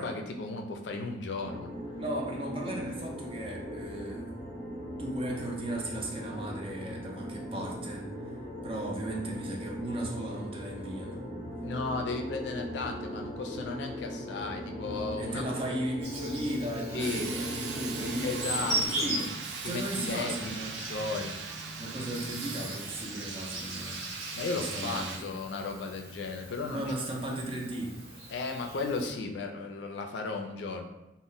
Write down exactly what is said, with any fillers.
che tipo uno può fare in un giorno. No, per non parlare del fatto che eh, tu puoi anche ordinarti la scheda madre da qualche parte, però ovviamente mi sa che una sola non te la inviano. No, devi prendere tante, ma non costano neanche assai, tipo... E una... te la fai rimpicciolita. Sì, esatto. Ti metti dentro, non sciogli. Una cosa del certificato è possibile facile. Ma io l'ho fatto una roba del genere, però non... No, una stampante tre D. Eh, ma quello sì, per, la farò un giorno.